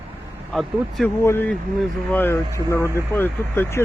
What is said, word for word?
А тут ці голі називають народний парк. Тут тече